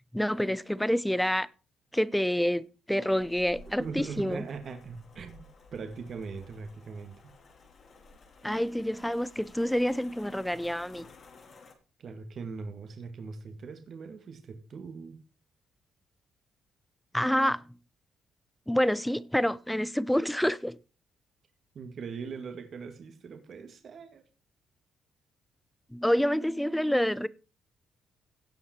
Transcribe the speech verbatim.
No, pero es que pareciera que te, te rogué hartísimo. Prácticamente, prácticamente. Ay, tú y yo sabemos que tú serías el que me rogaría a mí. Claro que no, si la que mostró interés primero fuiste tú. Ajá, bueno, sí, pero en este punto. Increíble, lo reconociste, no puede ser. Obviamente siempre lo de... re-